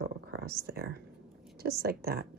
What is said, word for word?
go across there, just like that.